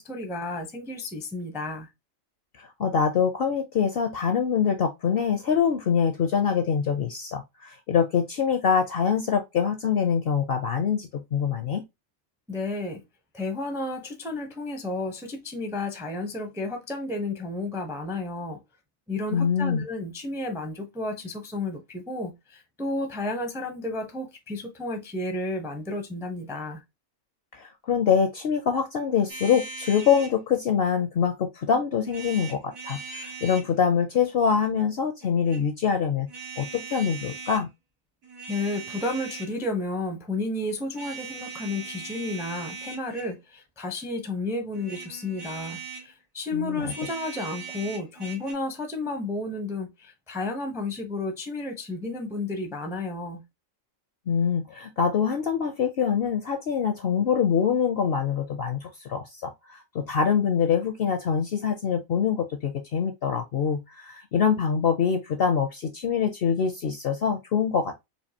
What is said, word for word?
스토리가 생길 수 있습니다. 어, 나도 커뮤니티에서 다른 분들 덕분에 새로운 분야에 도전하게 된 적이 있어. 이렇게 취미가 자연스럽게 확장되는 경우가 많은지도 궁금하네. 네, 대화나 추천을 통해서 수집 취미가 자연스럽게 확장되는 경우가 많아요. 이런 음, 확장은 취미의 만족도와 지속성을 높이고 또 다양한 사람들과 더 깊이 소통할 기회를 만들어 준답니다. 그런데 취미가 확장될수록 즐거움도 크지만 그만큼 부담도 생기는 것 같아. 이런 부담을 최소화하면서 재미를 유지하려면 어떻게 하면 좋을까? 네, 부담을 줄이려면 본인이 소중하게 생각하는 기준이나 테마를 다시 정리해 보는 게 좋습니다. 음, 실물을 알겠어. 소장하지 않고 정보나 사진만 모으는 등 다양한 방식으로 취미를 즐기는 분들이 많아요. 음, 나도 한정판 피규어는 사진이나 정보를 모으는 것만으로도 만족스러웠어. 또 다른 분들의 후기나 전시 사진을 보는 것도 되게 재밌더라고. 이런 방법이 부담 없이 취미를 즐길 수 있어서 좋은 것 같아.